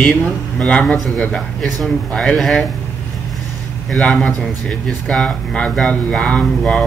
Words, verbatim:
ईमन मलामत ज़दा इसम फ़ाइल है इलामतों से जिसका मादा लाम वाव